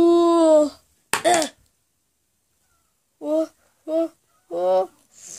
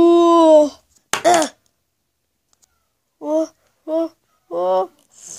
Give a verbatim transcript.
Oh. Uh. Oh. Oh. Oh.